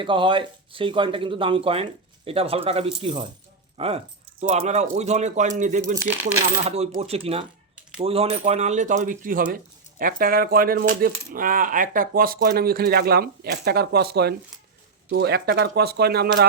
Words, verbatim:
টাকা হয় সেই কয়েনটা কিন্তু দামি কয়েন, এটা ভালো টাকা বিক্রি হয়। হ্যাঁ, তো আপনারা ওই ধরনের কয়েন নিয়ে দেখবেন, চেক করবেন আপনার হাতে ওই পড়ছে কি না। তো ওই ধরনের কয়েন আনলে তবে বিক্রি হবে। এক টাকার কয়েনের মধ্যে একটা ক্রস কয়েন আমি এখানে রাখলাম, এক টাকার ক্রস কয়েন। তো এক টাকার ক্রস কয়েন আপনারা